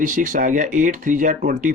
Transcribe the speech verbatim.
six आ गया, eight three जा twenty